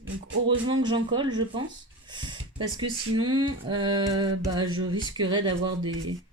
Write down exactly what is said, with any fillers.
Donc heureusement que j'en colle, je pense. Parce que sinon, euh, bah, je risquerais d'avoir des,